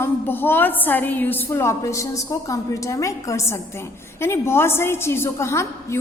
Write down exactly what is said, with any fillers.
हम बहुत सारे यूजफुल ऑपरेशंस को कंप्यूटर में कर सकते हैं, यानी बहुत सारी चीजों का हम